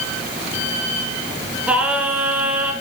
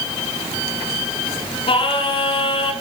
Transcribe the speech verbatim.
(no speech)